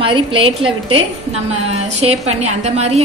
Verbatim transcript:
மாதிரி பிளேட்ல விட்டு நம்ம ஷேப் பண்ணி அந்த மாதிரி